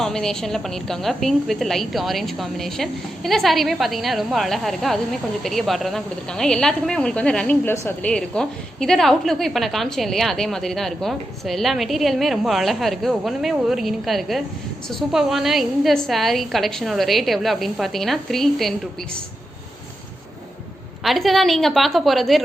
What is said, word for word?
காம்பினேஷனில் பண்ணியிருக்காங்க. Pink with light orange combination. இந்த சாரியுமே பார்த்தீங்கன்னா ரொம்ப அழகாக இருக்குது. அதுவுமே கொஞ்சம் பெரிய பார்டர் தான் கொடுத்துருக்காங்க. எல்லாத்துக்குமே உங்களுக்கு வந்து ரன்னிங் க்ளவுஸ் அதிலே இருக்கும். இதோட அவுட்லுக்கும் இப்போ நான் காமிச்சேன் இல்லையா, அதே மாதிரி தான் இருக்கும். ஸோ எல்லா மெட்டீரியலுமே ரொம்ப அழகாக இருக்குது. ஒவ்வொன்றுமே ஒவ்வொரு யூனிக்காக இருக்குது. ஸோ சூப்பர்வான இந்த சாரீ கலெக்ஷனோட ரேட் எவ்வளோ அப்படின்னு பார்த்தீங்கன்னா த்ரீ டென் ருபீஸ். அடுத்ததான் நீங்கள் பார்க்க போகிறது